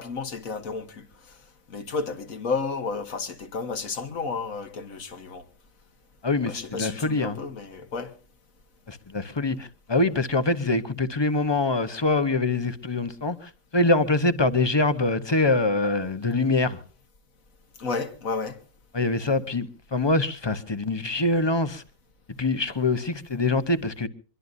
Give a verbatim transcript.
rapidement ça a été interrompu. Mais tu vois, t'avais des morts, euh, enfin c'était quand même assez sanglant, hein, Ken le survivant. Ah oui, mais Ouais, je sais c'était pas de la si tu te folie, souviens un hein. peu, mais ouais. Ah, c'était de la folie. Ah oui, parce qu'en fait, ils avaient coupé tous les moments, euh, soit où il y avait les explosions de sang, soit ils les remplaçaient par des gerbes, euh, tu sais, euh, de lumière. Ouais, ouais, ouais. Ouais, il y avait ça. Puis, enfin, moi, je- enfin, c'était d'une violence. Et puis, je trouvais aussi que c'était déjanté parce que